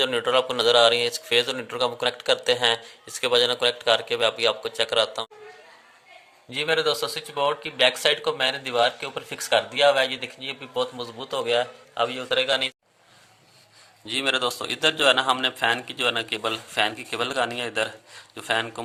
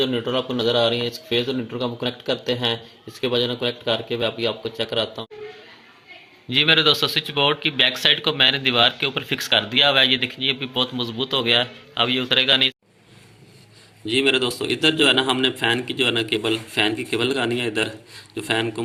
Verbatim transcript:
Neutral आपको नजर आ रही है, इस फेज और न्यूट्रल को हम कनेक्ट करते हैं। इसके बाद ना कनेक्ट करके मैं अभी आपको चेक कराता हूँ। जी मेरे दोस्तों, स्विच बोर्ड की बैक साइड को मैंने दीवार के ऊपर फिक्स कर दिया हुआ है। ये देखिए अभी बहुत मजबूत हो गया है, अब ये उतरेगा नहीं। जी मेरे दोस्तों, इधर जो है ना हमने फैन की जो है ना केबल, फैन की केबल लगानी है। इधर जो फैन को